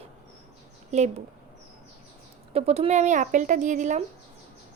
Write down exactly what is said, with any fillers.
লেবু। তো প্রথমে আমি আপেলটা দিয়ে দিলাম।